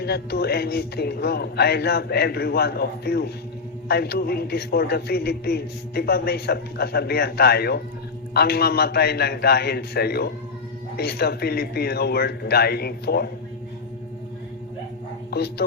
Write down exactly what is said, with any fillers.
not do anything wrong. I love every one of you. I'm doing this for the Philippines. Di ba may kasabihan tayo? Ang mamatay ng dahil sa'yo is the Filipino worth dying for. Gusto